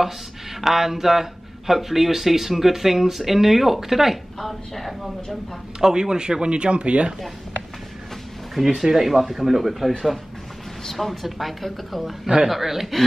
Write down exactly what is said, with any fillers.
us, and uh, hopefully you'll see some good things in New York today. I want to show everyone my jumper. Oh, you want to show everyone your jumper, yeah? Yeah. Can you see that? You might have to come a little bit closer. Sponsored by Coca-Cola. No, not really.